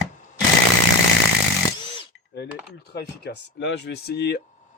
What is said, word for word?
Elle est ultra efficace. Là, je vais essayer